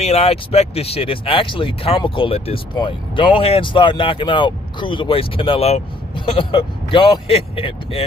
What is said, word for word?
I mean, I expect this shit. It's actually comical at this point. Go ahead and start knocking out cruiserweights, Canelo. Go ahead, man.